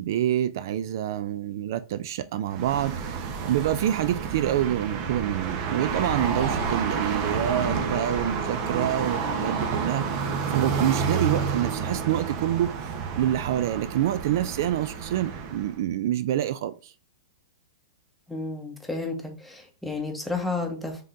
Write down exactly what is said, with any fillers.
بيت، عايزة نرتّب الشقة مع بعض، بيبقى في حاجات كتير أوي بنبقى مطلوبة منّنا، وطبعًا دوشة الولاد بقى والمذاكرة والحاجات دي كلّها، فبابقى مش لاقي وقت لنفسي، حاسس إن وقتي كلّه للي حواليّا، لكن وقت لنفسي أنا شخصيًا م م مش بالاقي خالص. إمم، فهمتك. يعني بصراحة أنت ف